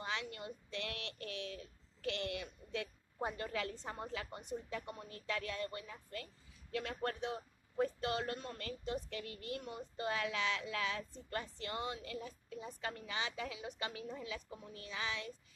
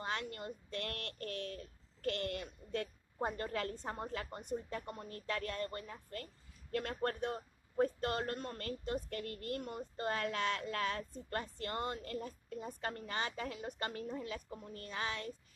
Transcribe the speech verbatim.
años de, eh, que, de cuando realizamos la consulta comunitaria de buena fe. Yo me acuerdo pues todos los momentos que vivimos, toda la, la situación en las, en las caminatas, en los caminos, en las comunidades,